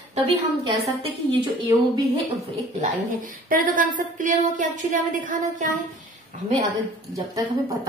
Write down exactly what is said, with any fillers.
तभी हम कह सकते हैं कि ये जो ए ओ बी है वो एक लाइन है। पहले तो कंसेप्ट क्लियर हुआ कि एक्चुअली हमें दिखाना क्या है। हमें अगर जब तक हमें पता